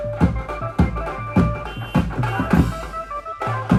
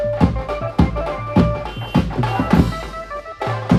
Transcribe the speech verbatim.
(no speech)